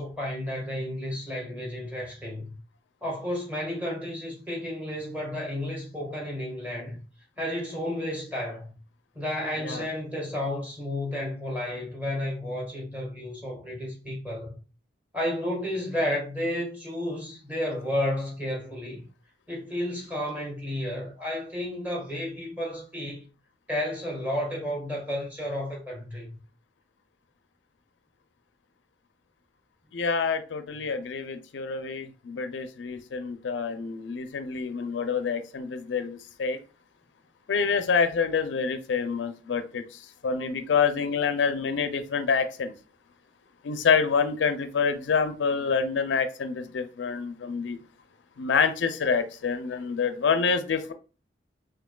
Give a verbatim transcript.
find that the English language interesting. Of course, many countries speak English, but the English spoken in England has its own way style. The Yeah. accent sounds smooth and polite when I watch interviews of British people. I notice that they choose their words carefully. It feels calm and clear. I think the way people speak tells a lot about the culture of a country. Yeah, I totally agree with you, Ravi. British recent uh, and recently, even whatever the accent is they say, previous accent is very famous. But it's funny because England has many different accents inside one country. For example, London accent is different from the Manchester accent, and that one is different